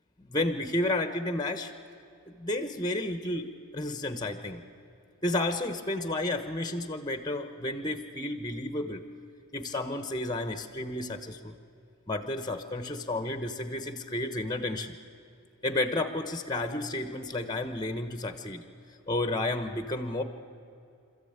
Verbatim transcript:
When behavior and activity match, there is very little resistance, I think. This also explains why affirmations work better when they feel believable. If someone says I am extremely successful, but their subconscious strongly disagrees, it creates inner tension. A better approach is gradual statements like I am learning to succeed or I am becoming more.